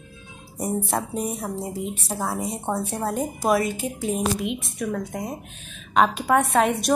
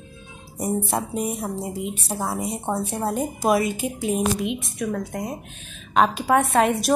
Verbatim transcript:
इन सब में हमने बीड्स लगाने हैं। कौन से वाले? पर्ल के प्लेन बीड्स जो मिलते हैं। आपके पास साइज़ जो